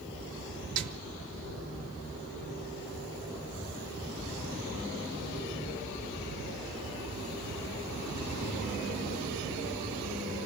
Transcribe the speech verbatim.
(no speech)